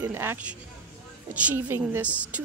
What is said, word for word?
in action, achieving this two